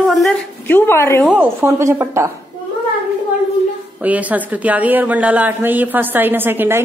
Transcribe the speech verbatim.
अंदर क्यों मार रहे हो फोन पे झपट्टा? और ये संस्कृति आ गई और मंडाला आठ में ये फर्स्ट आई ना सेकंड आई।